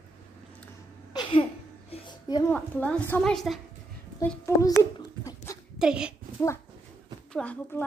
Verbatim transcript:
E vamos lá, pular só mais, tá? Dois pulos e... Três, pular. Pular, vou pular.